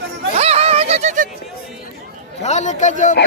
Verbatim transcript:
झाले का जेवण?